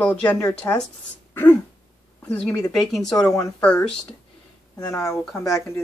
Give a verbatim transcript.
gender tests. This is going to be the baking soda one first, and then I will come back and do